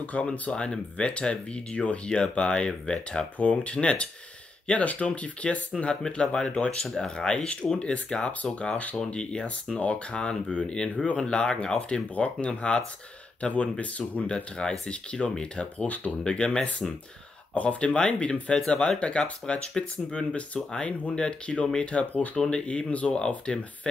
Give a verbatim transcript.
Willkommen zu einem Wettervideo hier bei wetter punkt net. Ja, das Sturmtief Kirsten hat mittlerweile Deutschland erreicht und es gab sogar schon die ersten Orkanböen. In den höheren Lagen auf dem Brocken im Harz, da wurden bis zu hundertdreißig Kilometer pro Stunde gemessen. Auch auf dem Weinbiet im Pfälzerwald, da gab es bereits Spitzenböen bis zu hundert Kilometer pro Stunde, ebenso auf dem